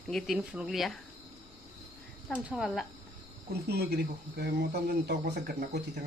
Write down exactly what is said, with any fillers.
Gitin funugli ya. Tam sawala. Kun mo gini po. Kaya mo tam tok pa sa gatna ko chitang